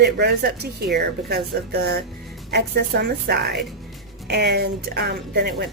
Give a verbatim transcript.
It rose up to here because of the excess on the side, and um, then it went